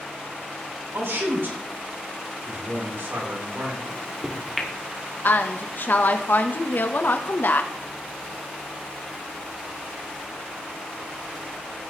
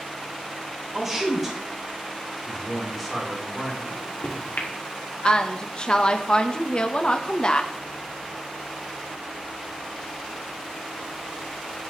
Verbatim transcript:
I'll shoot, is warned the silent Brown. And shall I find you here when I come back?